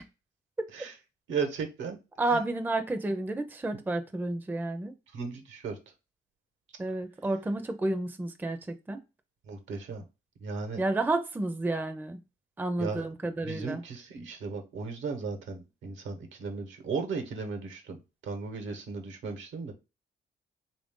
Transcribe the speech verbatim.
Gerçekten. Abinin arka cebinde de tişört var turuncu yani. Turuncu tişört. Evet, ortama çok uyumlusunuz gerçekten. Muhteşem. Yani Ya rahatsınız yani ya anladığım kadarıyla. bizimkisi işte bak o yüzden zaten insan ikileme düşüyor. Orada ikileme düştüm. Tango gecesinde düşmemiştim de.